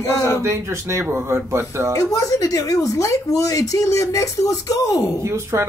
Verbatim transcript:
It wasn't um, a dangerous neighborhood, but... Uh, it wasn't a... It was Lakewood, and T lived next to a school. He was trying to...